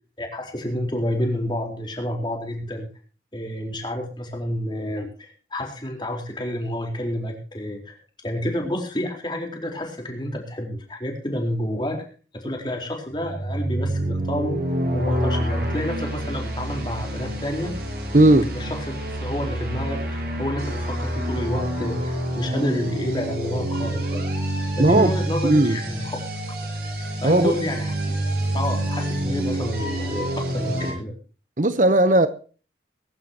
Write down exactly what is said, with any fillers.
آآ حاسس إن أنتم قريبين من بعض، شبه بعض جدًا، آآ مش عارف مثلًا آه، حاسس إن أنت عاوز تكلّم وهو يكلّمك، آه، يعني كده بُص في في حاجات كده تحسّسك إن أنت بتحبه، في حاجات كده من جواك هتقول لك لأ الشخص ده قلبي بس اللي اختاره وما اختارش غيره، تلاقي نفْسك مثلًا لو بتتعامل مع بنات تانية إمم. الشخص بس هو اللي في دماغك، هو اللي أنت بتفكّر فيه طول الوقت، مش قادر يبعد عن دماغك خالص بقى. ما فدي من هو وجهة نظري إمم. من حُبّك. فأنت قُل هو لي يعني حاسس آه، حاسس بإيه مثلًا أكتر من كده كده؟ بُص أنا أنا